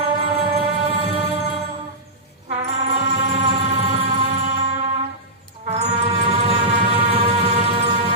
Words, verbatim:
(no speech)